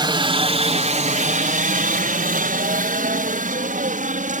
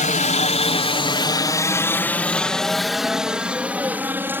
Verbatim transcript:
(no speech)